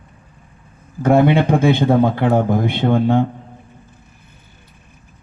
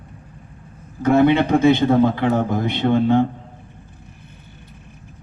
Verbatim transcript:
ಗ್ರಾಮೀಣ ಪ್ರದೇಶದ ಮಕ್ಕಳ ಭವಿಷ್ಯವನ್ನು